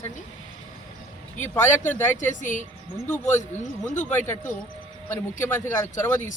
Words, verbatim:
ఈ ప్రాజెక్టును దయచేసి ముందు ముందు పోయేటట్టు మరి ముఖ్యమంత్రి గారు చొరవ